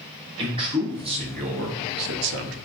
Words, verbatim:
"In truth, Signor," said Sandro,